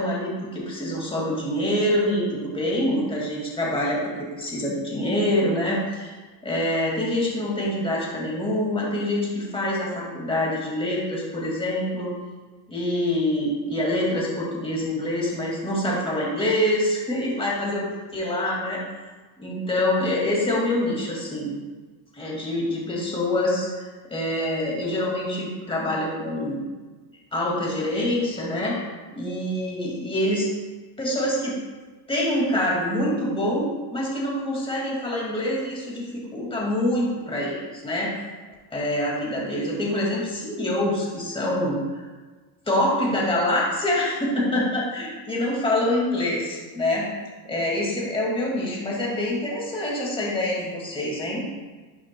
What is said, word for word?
ali porque precisam só do dinheiro e tudo bem, muita gente trabalha porque precisa do dinheiro, né? É, tem gente que não tem didática nenhuma, tem gente que faz a faculdade de letras, por exemplo, e, e é letras português e inglês, mas não sabe falar inglês, e vai fazer o que lá, né? Então, esse é o meu nicho, assim, é de, de pessoas, é, eu geralmente trabalho com alta gerência, né? E, e eles, pessoas que têm um cargo muito bom, mas que não conseguem falar inglês e isso dificulta muito para eles, né? É, a vida deles. Eu tenho, por exemplo, C E Os que são top da galáxia e não falam inglês, né? É, esse é o meu nicho, mas é bem interessante essa ideia de vocês, hein?